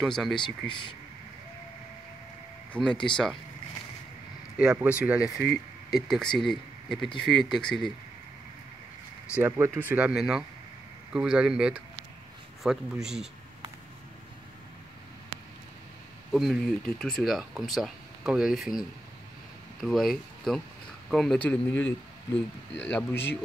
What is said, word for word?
Zambesicus. Vous mettez ça. Et après cela, les feuilles étexcellées. Les petits feuilles étexcellées. C'est après tout cela maintenant que vous allez mettre votre bougie au milieu de tout cela, comme ça, quand vous allez finir. Vous voyez, donc, quand vous mettez le milieu de le, la bougie